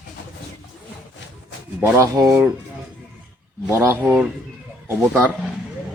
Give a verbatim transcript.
বরাহর বরাহর অবতার